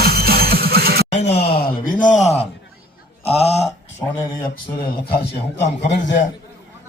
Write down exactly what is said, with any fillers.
Final winner આ સોનેરી અક્ષરે લખાશે. હું કામ ખબર છે?